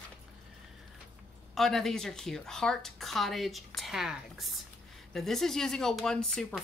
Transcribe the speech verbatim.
Oh, now these are cute. Heart Cottage tags. Now this is using a one super